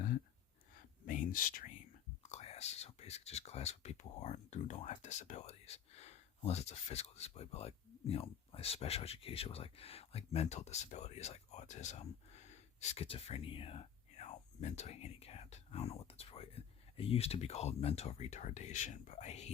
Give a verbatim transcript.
mainstream class. So basically just class with people who aren't, who don't have disabilities. Unless it's a physical disability, but like, you know, my special education was like, like mental disabilities, like autism, schizophrenia, you know, mental handicap. I don't know what that's really, it, it used to be called mental retardation, but I hate